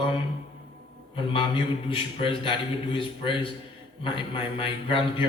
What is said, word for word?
Um, when mommy would do she prayers, daddy would do his prayers, my, my, my grandparents